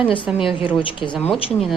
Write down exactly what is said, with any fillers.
На самі огірочки замочені.